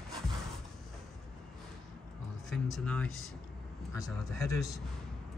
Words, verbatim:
All the fins are nice, as are the headers.